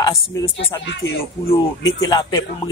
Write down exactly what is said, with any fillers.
assumer responsabilité pour yo mettre la paix pour